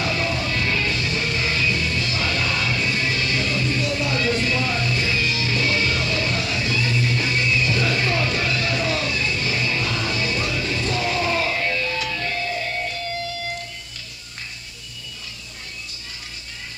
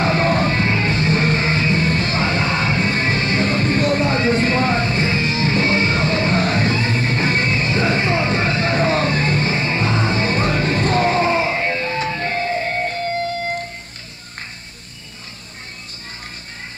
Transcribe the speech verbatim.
(no speech)